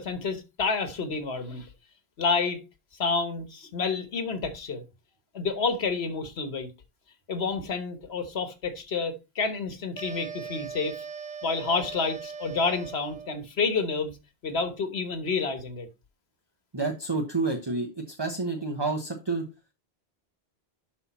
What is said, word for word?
senses tie us to the environment: light, sound, smell, even texture. They all carry emotional weight. A warm scent or soft texture can instantly make you feel safe, while harsh lights or jarring sounds can fray your nerves without you even realizing it. That's so true, actually. It's fascinating how subtle